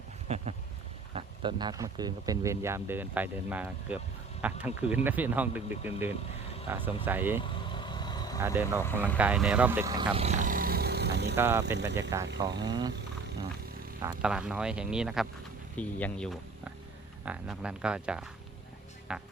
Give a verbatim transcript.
ต้นฮักเมื่อคืนก็เป็นเวรยามเดินไปเดินมาเกือบทั้งคืนนะพี่น้องดึกดึกเดินเดินสงสัยเดินออกกำลังกายในรอบดึกนะครับอันนี้ก็เป็นบรรยากาศของตลาดน้อยแห่งนี้นะครับที่ยังอยู่นอกนั้นก็จะ